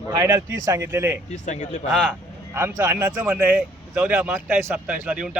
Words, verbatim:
final तीस सांगितलेले तीस सांगितले हा आमचं अण्णाचं म्हणणं आहे जाऊ द्या मागताय सत्तावीस ला देऊन